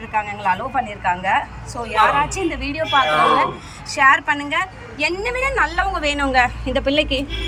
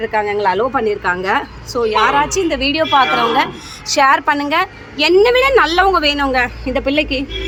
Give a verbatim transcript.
இருக்காங்க, எங்களை அலோவ் பண்ணியிருக்காங்க. ஸோ யாராச்சும் இந்த வீடியோ பார்க்குறவங்க ஷேர் பண்ணுங்கள். என்னை விட நல்லவங்க வேணுங்க இந்த பிள்ளைக்கு.